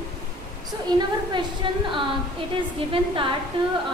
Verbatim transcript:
So in our question, uh, it is given that uh,